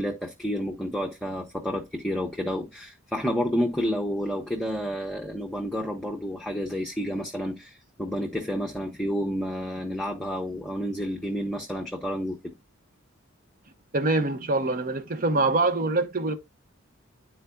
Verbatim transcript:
لا التفكير ممكن تقعد فيها فترات كتيرة وكده و... فاحنا برضو ممكن لو لو كده نبقى نجرب برضو حاجة زي سيجا مثلا. نبقى نتفق مثلا في يوم آه، نلعبها او, أو ننزل جيمين مثلا شطرنج وكده. تمام ان شاء الله نبقى نتفق مع بعض ونرتب